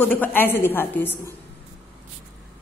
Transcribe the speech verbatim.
तो देखो ऐसे दिखाती हूँ इसको,